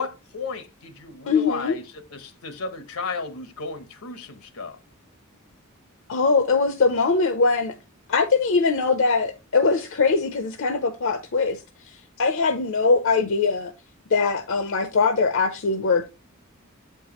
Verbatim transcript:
what point did you realize mm-hmm. that this this other child was going through some stuff? Oh, it was the moment when I didn't even know that. It was crazy because it's kind of a plot twist. I had no idea that um, my father actually worked